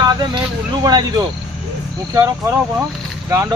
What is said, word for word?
આજે મેં ઉલ્લુ બનાવી દીધો. મુખ્યારો ખરો પણ ગાંડો